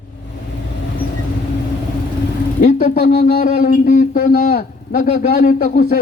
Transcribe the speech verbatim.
Ito pangangaral, hindi ito na nagagalit ako sa